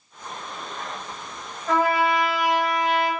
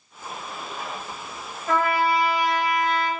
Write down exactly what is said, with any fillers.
(no speech)